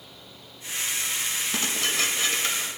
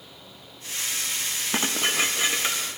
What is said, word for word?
(no speech)